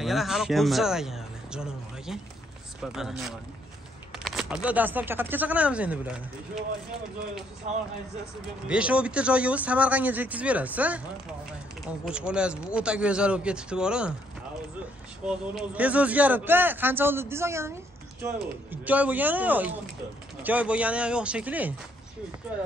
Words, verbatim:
Yana hali qo'lsaq ekan hali, jonivor ekan. Sifatlarni qarang. Albatta dastlabki qayerga saqlanamiz endi bularni? Beshovi bitta joyga o'zi Samarqandga yetkazib berasiz-a? Ha, qo'chqo'laringiz bu o'ta go'zal bo'lib ketibdi bor-a. Ha, o'zi ishqozoni o'zi. Tez o'zgaribdi. Qancha oldi dedingiz olganini? ikki oy bo'ldi. ikki oy bo'lgani yo'q? ikki oy bo'lgani ham yo'q shekilli.